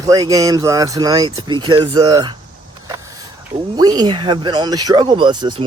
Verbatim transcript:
play games last night because uh, we have been on the struggle bus this morning.